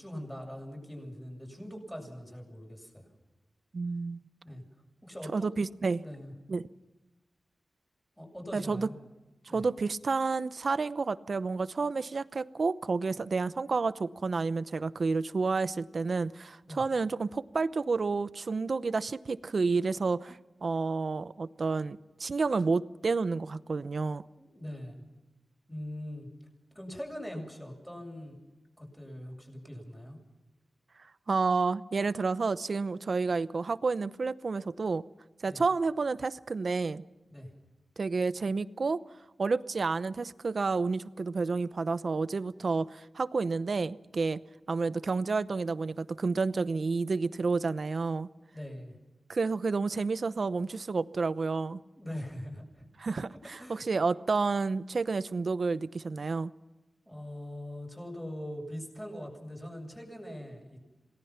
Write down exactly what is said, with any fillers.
집중한다라는 느낌은 드는데 중독까지는 잘 모르겠어요. 음. 네. 혹시 저도 어떤 비슷, 네. 네. 네. 어, 네, 어떠신가요? 저도, 저도 네. 비슷한 사례인 것 같아요. 뭔가 처음에 시작했고, 거기에서 대한 성과가 좋거나 아니면 제가 그 일을 좋아했을 때는 네. 처음에는 조금 폭발적으로 중독이다시피 그 일에서, 어, 어떤 신경을 못 떼놓는 것 같거든요. 네. 음, 그럼 최근에 혹시 어떤 것들 혹시 느끼셨나요? 어, 예를 들어서 지금 저희가 이거 하고 있는 플랫폼에서도 제가 네. 처음 해보는 태스크인데 네. 되게 재밌고 어렵지 않은 태스크가 운이 좋게도 배정이 받아서 어제부터 하고 있는데 이게 아무래도 경제활동이다 보니까 또 금전적인 이득이 들어오잖아요. 네. 그래서 그게 너무 재밌어서 멈출 수가 없더라고요. 네. 혹시 어떤 최근에 중독을 느끼셨나요? 어, 저도 비슷한 것 같은데 저는 최근에